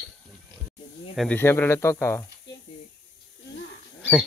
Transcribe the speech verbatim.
En diciembre le toca. Sí.